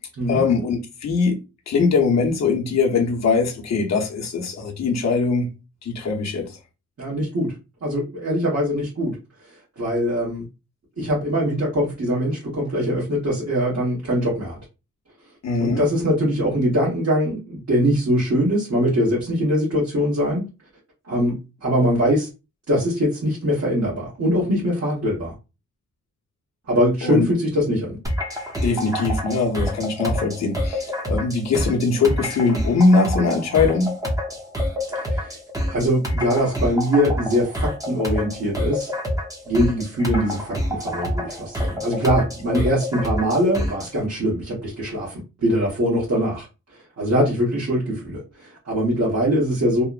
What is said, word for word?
Mhm. Ähm, und wie klingt der Moment so in dir, wenn du weißt: „Okay, das ist es. Also, die Entscheidung, die treffe ich jetzt?“ Ja, nicht gut. Also, ehrlicherweise nicht gut, weil, ähm, ich habe immer im Hinterkopf, dieser Mensch bekommt gleich eröffnet, dass er dann keinen Job mehr hat. Und das Mhm. ist natürlich auch 'n Gedankengang, der nicht so schön ist. Man möchte ja selbst nicht in der Situation sein, ähm, aber man weiß, das ist jetzt nicht mehr veränderbar und auch nicht mehr verhandelbar. Aber schön Und fühlt sich das nicht an. definitiv, ne, also, das kann ich nachvollziehen. Ähm, wie gehst du mit den Schuldgefühlen um nach so 'ner Entscheidung? Also, da das bei mir sehr faktenorientiert ist, gehen die Gefühle in diese Fakten verloren, würde ich fast sagen. Also klar, meine ersten paar Male war's ganz schlimm. Ich habe nicht geschlafen, weder davor noch danach. Also, da hatte ich wirklich Schuldgefühle. Aber mittlerweile ist es ja so,